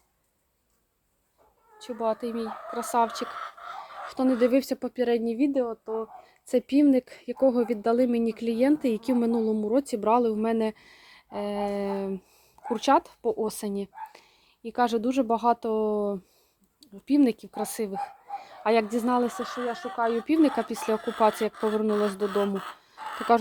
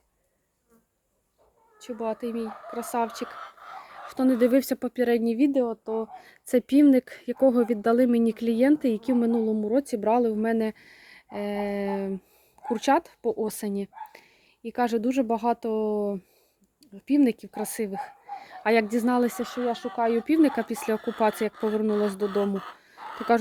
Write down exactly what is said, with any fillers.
Чубатий мій красавчик. Хто не дивився попереднє відео, то це півник, якого віддали мені клієнти, які в минулому році брали в мене е, курчат по осені. І каже, дуже багато півників красивих. А як дізналися, що я шукаю півника після окупації, як повернулася додому, то кажу,